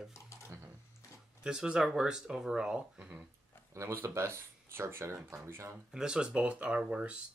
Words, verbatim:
Mm-hmm. This was our worst overall. Mm-hmm. And then what's the best sharp cheddar and Parmesan? And this was both our worst